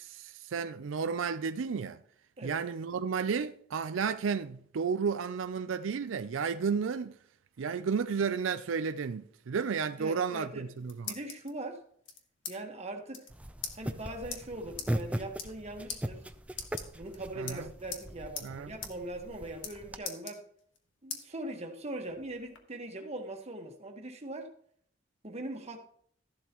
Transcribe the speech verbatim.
sen normal dedin ya. Evet. Yani normali ahlaken doğru anlamında değil de yaygınlığın yaygınlık üzerinden söyledin. Değil mi? Yani doğru evet, anladın evet. sen o zaman. Bir de şu var. Yani artık hani bazen şu olur. Yani yaptığın yanlıştır. Bunu kabul edersin. Dersin ki ya bak, yapmam lazım ama ya böyle bir imkanım var. Soracağım, soracağım. Yine bir deneyeceğim. Olmazsa olmasın. Ama bir de şu var. Bu benim hak